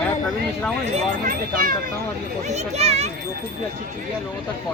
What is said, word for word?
मैं प्रवीण मिश्रा हूँ, इन्वायरमेंट पे काम करता हूँ और ये कोशिश करता हूँ कि जो कुछ भी अच्छी चीज़ है लोगों तक